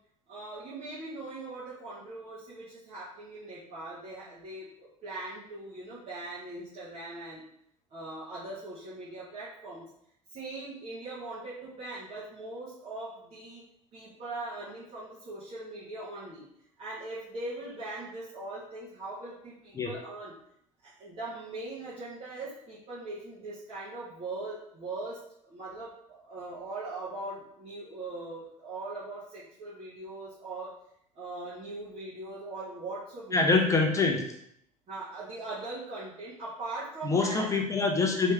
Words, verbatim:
Uh, you may be knowing about the controversy which is happening in Nepal. They ha- they plan to, you know, ban Instagram and uh, other social media platforms. Same, India wanted to ban, but most of the people are earning from the social media only. And if they will ban this all things, how will the people Yes. earn? The main agenda is people making this kind of wor- worst, matlab, uh, all about new, uh, all about sexual videos or uh, nude videos or whatsoever videos Adult they make. content. Uh, the adult content. Apart from Most of that, people are just